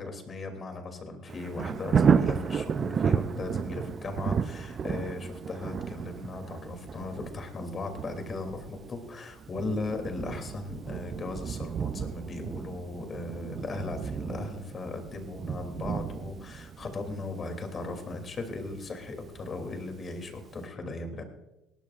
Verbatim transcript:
رسمية، بمعنى مثلا في واحدة زميلة في الشغل، في واحدة زميلة في الجامعة، آه، شفتها، اتكلمنا، اتعرفنا، ارتحنا لبعض، بعد كده نروح نخطب، ولا الأحسن آه، جواز الصالونات زي ما بيقولوا، آه، الأهل عارفين الأهل فقدمونا لبعض وخطبنا وبعد كده اتعرفنا. انت شايف ايه الصحي أكتر أو ايه اللي بيعيش أكتر في الأيام دي؟